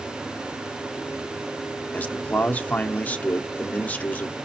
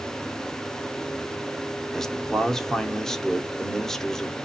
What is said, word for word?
As the plows finally stood, the ministers of